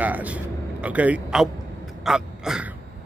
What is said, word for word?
Guys, okay, I, I,